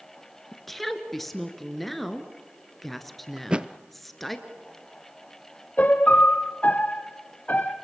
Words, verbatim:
"Can't be smoking now," gasped Nan, stifling.